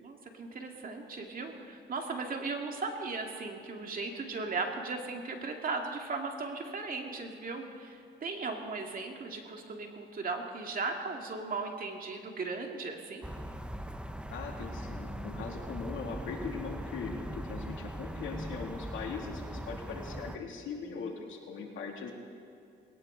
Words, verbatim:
Nossa, que interessante, viu? Nossa, mas eu eu não sabia, assim, que o jeito de olhar podia ser interpretado de formas tão diferentes, viu? Tem algum exemplo de costume cultural que já causou mal-entendido grande, assim? Ah, tem sim. Um caso comum é o aperto de mão firme, que transmite a confiança em alguns países, mas pode parecer agressivo em outros, como em partes